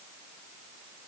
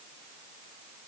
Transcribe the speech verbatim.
(no speech)